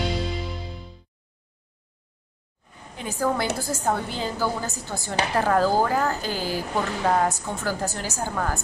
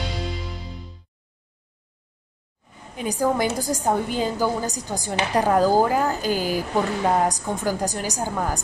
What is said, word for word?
En este momento se está viviendo una situación aterradora eh, por las confrontaciones armadas